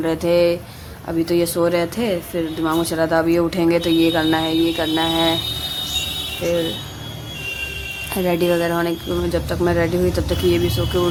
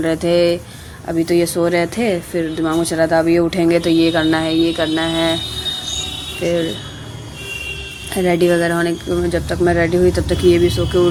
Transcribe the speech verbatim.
रहे थे, अभी तो ये सो रहे थे, फिर दिमाग में चला था अभी ये उठेंगे तो ये करना है ये करना है। फिर रेडी वगैरह होने, जब तक मैं रेडी हुई तब तक ये भी सो के